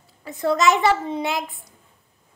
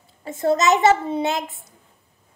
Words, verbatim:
so guys अब next